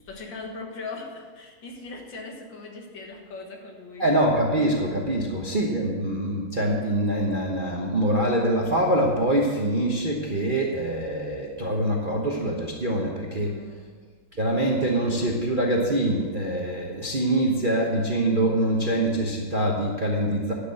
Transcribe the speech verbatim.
Sto cercando proprio ispirazione su come gestire la cosa con lui. Eh no, capisco, capisco. Sì, ehm, cioè in, in, in morale della favola poi finisce che eh, trovi un accordo sulla gestione, perché chiaramente non si è più ragazzini, eh, si inizia dicendo non c'è necessità di calendarizzare